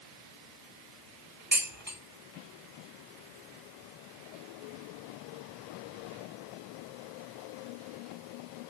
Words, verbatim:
(no speech)